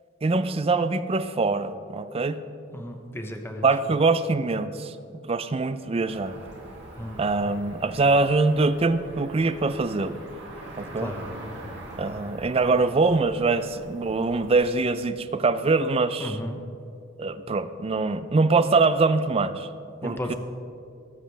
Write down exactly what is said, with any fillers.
e não precisava de ir para fora, ok? Uhum. Claro que eu gosto imenso, gosto muito de viajar. Uhum. Um, apesar de não ter o tempo que eu queria para fazê-lo. Okay? Uh, ainda agora vou, mas vai vou dez dias e para Cabo Verde, mas uhum. uh, pronto, não, não posso estar a abusar muito mais. Porque...